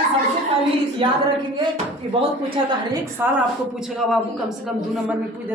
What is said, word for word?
सबसे पहले याद रखेंगे कि बहुत पूछा था, हर एक साल आपको पूछेगा बाबू, कम से कम दो नंबर में पूछ